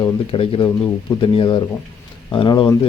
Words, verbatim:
வந்து கிடைக்கிறது வந்து உப்பு தண்ணியாக தான் இருக்கும். அதனால் வந்து